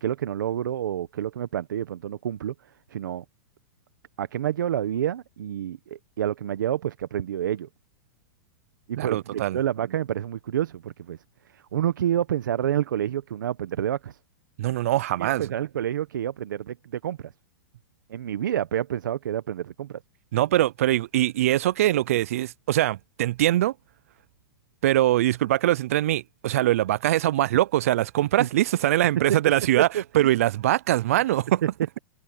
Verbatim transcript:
qué es lo que no logro o qué es lo que me planteo y de pronto no cumplo, sino a qué me ha llevado la vida y, y a lo que me ha llevado, pues que he aprendido de ello. Y por Claro, ejemplo, de total. la vaca me parece muy curioso, porque pues uno que iba a pensar en el colegio que uno iba a aprender de vacas. No, no, no, Iba a jamás. pensar en el colegio que iba a aprender de, de compras. En mi vida había pensado que era aprender de compras. No, pero, pero, y, y y eso que lo que decís, o sea, te entiendo, pero y disculpa que lo centre en mí. O sea, lo de las vacas es aún más loco. O sea, las compras, listo, están en las empresas de la ciudad, pero ¿y las vacas, mano?